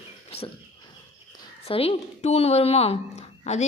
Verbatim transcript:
sorry டூன்னு வருமா, அதே